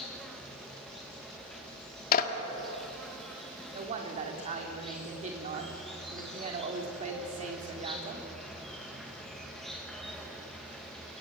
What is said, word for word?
No wonder that Italian remained in Vidnar. The piano always played the same sonata.